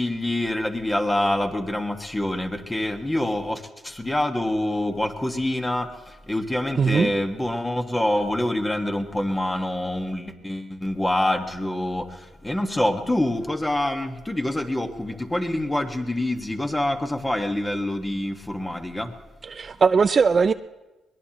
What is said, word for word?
relativi alla, alla programmazione, perché io ho studiato qualcosina e Mhm. ultimamente, boh, non lo so, volevo riprendere un po' in mano un linguaggio e non so, tu cosa, tu di cosa ti occupi? Ti- Quali linguaggi utilizzi? Cosa, cosa fai a livello di informatica? Allora, considera Daniele.